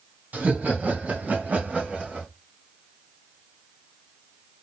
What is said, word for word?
(no speech)